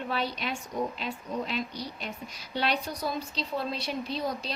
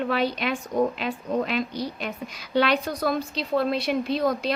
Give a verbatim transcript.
Y S O S O M E S. Lysosomes की formation भी होती है